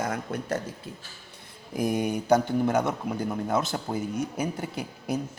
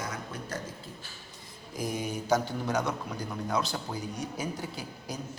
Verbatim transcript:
dan cuenta de que eh, tanto el numerador como el denominador se puede dividir entre, ¿qué? Entre